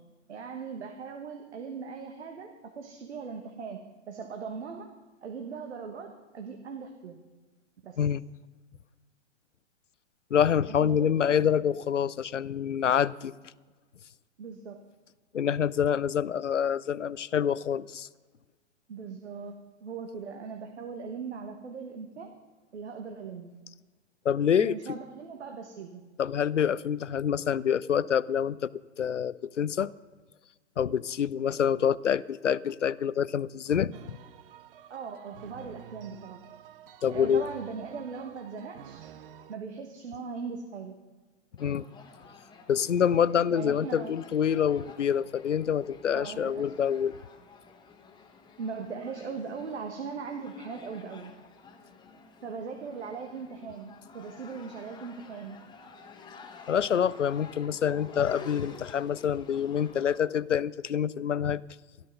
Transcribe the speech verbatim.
يعني بحاول الم اي حاجه اخش بيها الامتحان بس ابقى ضمنها اجيب لها درجات اجيب انجح فيها بس. امم لو احنا بنحاول نلم اي درجه وخلاص عشان نعدي. بالظبط. ان احنا اتزنقنا زنقه زنقه مش حلوه خالص. بالظبط هو كده، انا بحاول الم على قدر الامكان اللي هقدر المه. طب ليه؟ مش هقدر المه بقى بسيبه. طب هل بيبقى في امتحانات مثلا بيبقى في وقت قبلها وانت بت... بتنسى او بتسيبه مثلا وتقعد تاجل تاجل تاجل لغايه لما تتزنق؟ اه في بعض الاحيان بصراحه. طب وليه؟ طبعا البني ادم لو ما اتزنقش ما بيحسش ان هو هينجز حاجه. امم بس انت المواد عندك زي ما انت بتقول طويله وكبيره، فليه انت ما تبداهاش اول باول؟ ما ابداهاش اول باول عشان انا عندي امتحانات اول باول، فبذاكر اللي عليا في امتحان فبسيب اللي مش عليا في امتحان. ملهاش علاقه، يعني ممكن مثلا انت قبل الامتحان مثلا بيومين ثلاثه تبدا انت تلم في المنهج